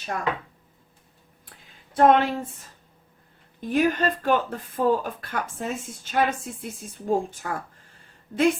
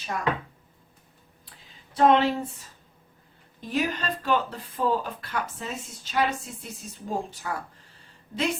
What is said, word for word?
chat. Darlings, you have got the Four of Cups. Now this is chalices, this is water. This